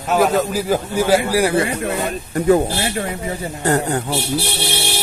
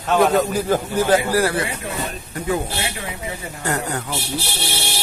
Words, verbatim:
ပြောပြောဦးလေးပြောဦးလေးပဲဦးလေးနဲ့ပြောemပြောပေါ့မင်းတို့ရင်ပြောချင်တာဟုတ်ပြီ